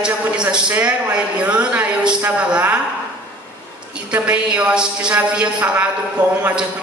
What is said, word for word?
a diaconisa Sharon, a Eliana, eu estava lá. E também eu acho que já havia falado com a diaconisa